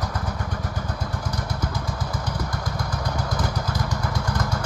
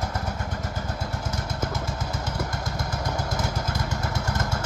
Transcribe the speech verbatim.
(no speech)